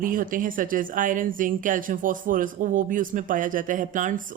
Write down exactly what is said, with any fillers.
होते हैं such as iron, zinc, calcium, phosphorus, और वो भी उसमें पाया जाता है। प्लांट्स